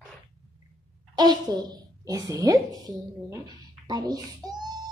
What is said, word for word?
Ese. ¿Ese es? Sí, mira, parece.